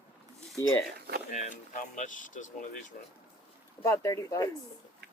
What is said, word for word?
Yeah. And how much does one of these run? About thirty bucks.